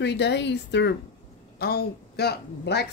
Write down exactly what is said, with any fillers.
three days, they're all got black